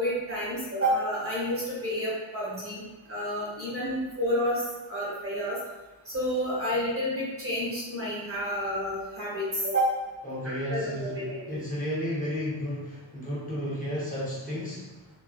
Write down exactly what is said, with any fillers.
COVID times, uh, I used to play a P U B G, uh, even four hours or five hours. So I little bit changed my uh, habits Okay, after yes, the it's, COVID. it's really very good good to hear such things.